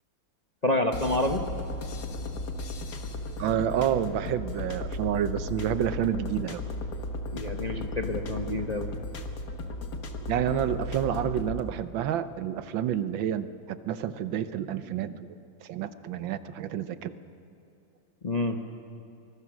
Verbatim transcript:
تتفرج على افلام عربي؟ اه آه، بحب افلام عربي بس مش بحب الافلام الجديده قوي. يعني مش بتحب الافلام الجديده قوي؟ يعني انا الافلام العربي اللي انا بحبها الافلام اللي هي كانت مثلا في بدايه الالفينات والتسعينات والثمانينات والحاجات اللي زي كده. امم